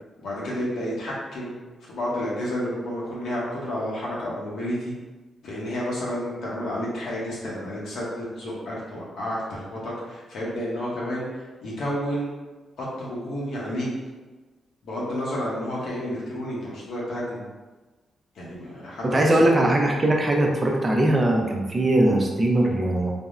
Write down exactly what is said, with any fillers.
وبعد كده يبدأ يتحكم في بعض الأجهزة اللي ربما يكون ليها قدرة على الحركة أو الموبيليتي، في إن هي مثلا تعمل عليك حاجز، تعمل عليك سد، تزقك، توقعك، تخبطك. فيبدأ إن هو كمان يكون خط هجومي عليك، بغض النظر عن إن هو كائن إلكتروني أنت مش هتقدر تهاجمه. يعني كنت حتى عايز اقول لك على حاجه، احكي لك حاجه اتفرجت عليها. كان في ستريمر